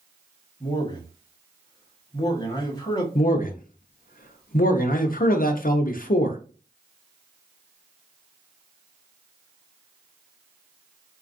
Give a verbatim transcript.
Morgan. Morgan, I have heard of Morgan. Morgan, I have heard of that fellow before.